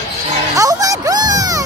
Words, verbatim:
Oh my God!